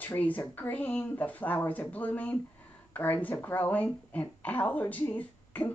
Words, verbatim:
trees are green, the flowers are blooming, gardens are growing, and allergies can